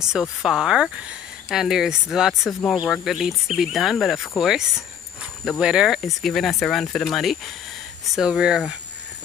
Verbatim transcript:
so far, and there's lots of more work that needs to be done, but of course the weather is giving us a run for the money, so we're